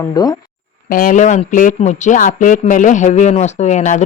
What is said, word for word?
ಮೇಲೆ ಒಂದು ಪ್ಲೇಟ್ ಮುಚ್ಚಿ ಆ ಪ್ಲೇಟ್ ಮೇಲೆ ಹೆವಿ ಏನು ವಸ್ತು ಏನಾದರೂ